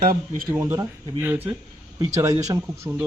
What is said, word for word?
একটা মিষ্টি বন্ধুরা হেভি হয়েছে, পিকচারাইজেশন খুব সুন্দর।